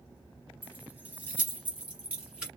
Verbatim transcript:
(no speech)